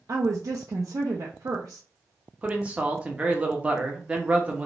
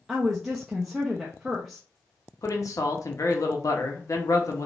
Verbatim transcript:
I was disconcerted at first. Put in salt and very little butter, then rub them